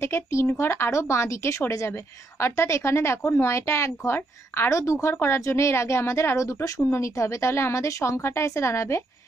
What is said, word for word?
থেকে তিন ঘর আরও বাঁ দিকে সরে যাবে। অর্থাৎ এখানে দেখো নয়টা এক ঘর, আরও দু ঘর করার জন্য এর আগে আমাদের আরও দুটো শূন্য নিতে হবে। তাহলে আমাদের সংখ্যাটা এসে দাঁড়াবে